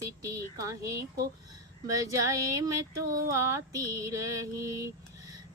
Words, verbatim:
City काहे को बजाए मैं तो आती रही।